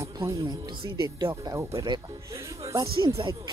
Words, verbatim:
appointment to see the doctor or wherever. But since I